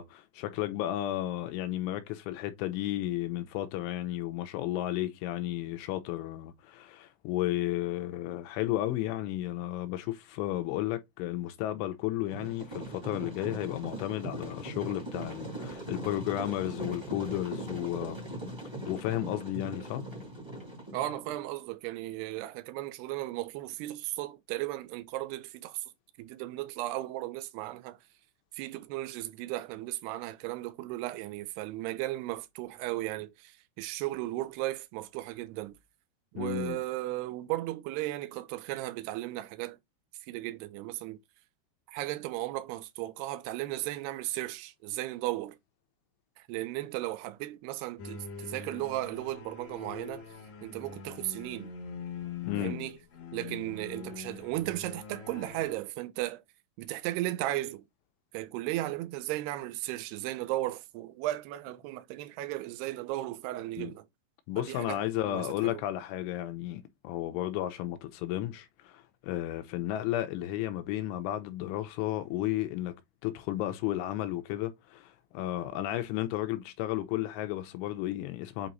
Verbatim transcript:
شكلك بقى يعني مركز في الحتة دي من فترة يعني، وما شاء الله عليك يعني شاطر وحلو قوي يعني. انا بشوف بقولك المستقبل كله يعني في الفترة اللي جاية هيبقى معتمد على الشغل بتاع البروجرامرز والكودرز و... وفاهم قصدي يعني صح؟ اه انا فاهم قصدك، يعني احنا كمان شغلنا المطلوب فيه تخصصات تقريبا انقرضت، في تخصصات جديده بنطلع اول مره بنسمع عنها، في تكنولوجيز جديده احنا بنسمع عنها، الكلام ده كله لا يعني، فالمجال مفتوح قوي يعني، الشغل والورك لايف مفتوحه جدا. مم. و- وبرضه الكليه يعني كتر خيرها بتعلمنا حاجات مفيده جدا، يعني مثلا حاجه انت ما عمرك ما هتتوقعها، بتعلمنا ازاي نعمل سيرش، ازاي ندور. لان انت لو حبيت مثلا تت- تذاكر لغه لغه برمجه معينه، انت ممكن تاخد سنين، مم. فاهمني؟ لكن انت مش هت... وانت مش هتحتاج كل حاجه، فانت بتحتاج اللي انت عايزه. فالكليه علمتنا ازاي نعمل سيرش، ازاي ندور في وقت ما احنا نكون محتاجين حاجه، ازاي ندور وفعلا نجيبها. فدي بص انا حاجات عايز مميزات اقولك قوي. على حاجة يعني، هو برضو عشان ما تتصدمش آه، في النقلة اللي هي ما بين ما بعد الدراسة وإنك تدخل بقى سوق العمل وكده. آه، أنا عارف إن أنت راجل بتشتغل وكل حاجة، بس برضو إيه يعني، اسمع